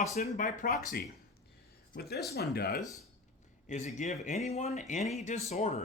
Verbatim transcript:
Lawson by proxy. What this one does is it give anyone any disorder.